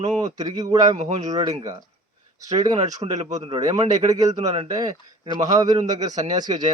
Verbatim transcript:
నువ్వు తిరిగి కూడా మొహం చూడాడు, ఇంకా స్ట్రైట్గా నడుచుకుంటూ వెళ్ళిపోతుంటాడు. ఏమంటే ఎక్కడికి వెళ్తున్నారంటే నేను మహావీరుని దగ్గర సన్యాసిగా జాయిన్